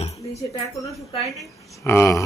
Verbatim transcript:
সেটা এখনো শুকায়নি। হ্যাঁ